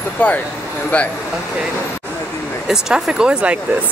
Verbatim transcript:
The park and back. Okay. Is traffic always like this?